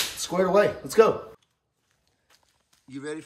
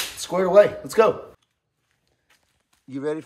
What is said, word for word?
squared away. Let's go. You ready?